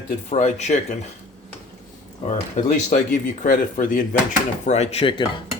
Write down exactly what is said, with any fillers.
Fried chicken, or at least I give you credit for the invention of fried chicken.